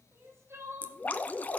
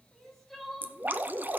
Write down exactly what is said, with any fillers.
(no speech)